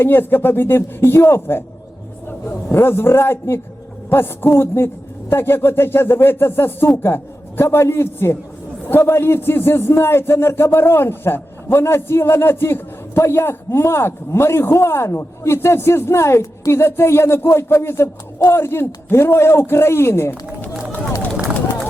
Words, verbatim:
Донецька побідив Йофе, розвратник, паскудник, так як оце зараз зветься засука. В Ковалівці, в Ковалівці зізнається наркобаронша. Вона сіла на цих паях мак, марихуану. І це всі знають. І за це Янукович повісив орден Героя України.